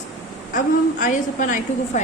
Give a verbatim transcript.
अब हम आइए अपन आई टू को फाइंड